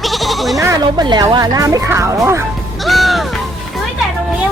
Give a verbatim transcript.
โอ้ยหน้าลบหมดแล้วอ่ะหน้าไม่ขาวแล้วอ่ะ